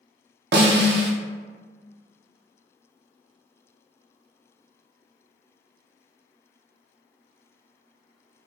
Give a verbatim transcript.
(no speech)